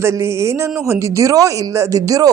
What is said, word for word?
ದಲ್ಲಿ ಏನನ್ನು ಹೊಂದಿದ್ದೀರೋ ಇಲ್ಲದಿದ್ದಿರೋ